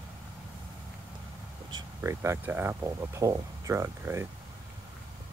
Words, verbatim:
Which, right back to Apple, a pull drug, right?